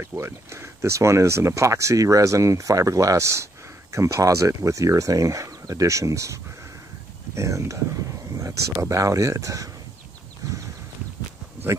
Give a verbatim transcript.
wood. This one is an epoxy resin fiberglass composite with urethane additions, and that's about it. Thank